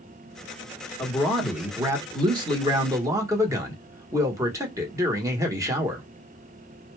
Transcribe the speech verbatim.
A broadleaf wrapped loosely round the lock of a gun will protect it during a heavy shower.